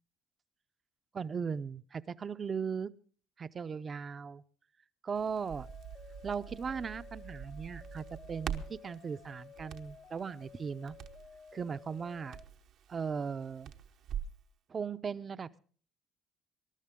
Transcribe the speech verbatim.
ก่อนอื่นหายใจเข้าลึกๆหายใจออกยาวๆก็เราคิดว่านะปัญหาเนี้ยอาจจะเป็นที่การสื่อสารกันระหว่างในทีมเนาะคือหมายความว่าเออพงเป็นระดับ